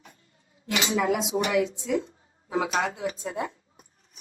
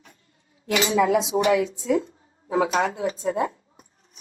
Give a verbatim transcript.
எண்ணெய் நல்லா சூடாயிடுச்சு. நம்ம கலந்து வச்சதை